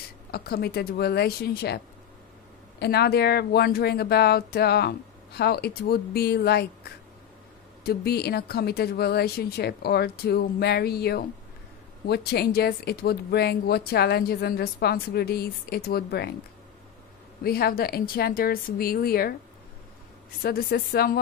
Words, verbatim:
a committed relationship. And now they're wondering about uh, how it would be like to be in a committed relationship or to marry you. What changes it would bring, what challenges and responsibilities it would bring. We have the Enchanter's Wheel here. So this is someone